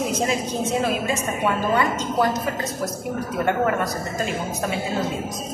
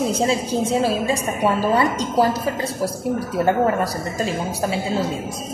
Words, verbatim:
Inician el quince de noviembre, ¿hasta cuándo van y cuánto fue el presupuesto que invirtió la Gobernación del Tolima justamente en los mismos?